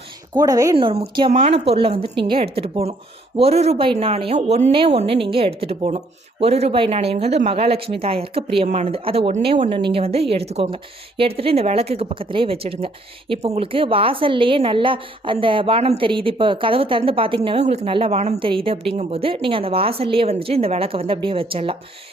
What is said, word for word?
கூடவே இன்னொரு முக்கியமான பொருளை வந்துட்டு நீங்கள் எடுத்துகிட்டு போகணும். ஒரு ரூபாய் நாணயம் ஒன்றே ஒன்று நீங்கள் எடுத்துகிட்டு போகணும். ஒரு ரூபாய் நாணயங்கிறது மகாலட்சுமி தாயாருக்கு பிரியமானது. அதை ஒன்றே ஒன்று நீங்கள் வந்து எடுத்துக்கோங்க. எடுத்துகிட்டு இந்த விளக்குக்கு பக்கத்துலேயே வச்சுடுங்க. இப்போ உங்களுக்கு வாசல்லையே நல்லா அந்த வானம் தெரியுது. இப்போ கதவு திறந்து பார்த்தீங்கன்னாவே உங்களுக்கு நல்லா வானம் தெரியுது. அப்படிங்கும்போது நீங்கள் அந்த வாசல்லையே வந்துட்டு இந்த விளக்கை வந்து அப்படியே வச்சிடலாம்.